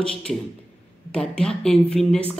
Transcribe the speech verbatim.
touched him, that their enviness